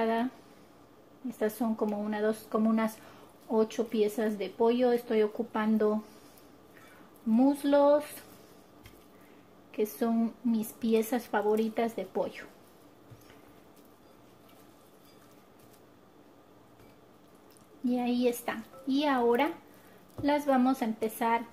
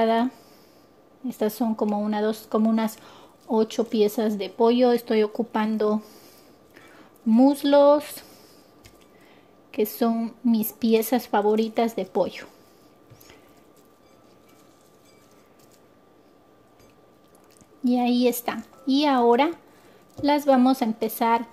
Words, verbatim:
Estas son como, una, dos, como unas ocho piezas de pollo. Estoy ocupando muslos, que son mis piezas favoritas de pollo. Y ahí están. Y ahora las vamos a empezar